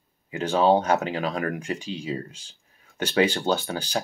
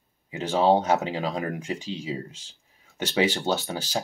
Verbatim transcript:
It is all happening in one hundred fifty years, the space of less than a second.